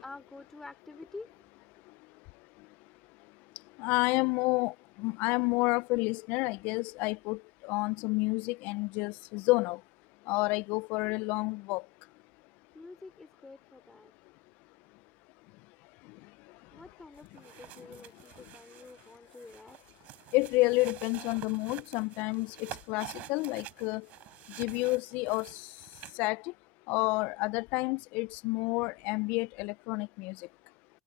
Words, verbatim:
Our go-to activity? I am more I am more of a listener. I guess I put on some music and just zone out, or I go for a long walk. Music is great for that. What kind of music do you listen to when you want to relax? It really depends on the mood. Sometimes it's classical, like uh, Debussy or Satie, or other times it's more ambient electronic music.